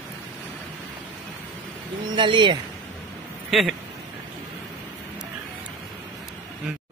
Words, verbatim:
Tinggali.